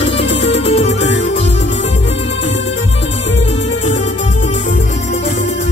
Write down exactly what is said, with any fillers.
(no speech)